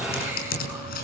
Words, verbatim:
(no speech)